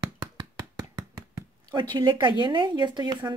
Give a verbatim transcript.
O chile cayenne, ya estoy usando